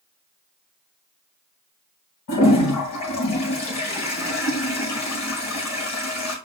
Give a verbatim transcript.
(no speech)